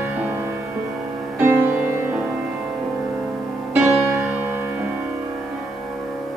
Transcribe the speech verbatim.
(no speech)